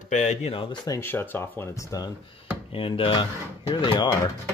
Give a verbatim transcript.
bed, you know, this thing shuts off when it's done. And uh, here they are.